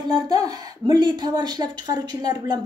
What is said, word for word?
milliy tovar ishlab chiqaruvchilar bilan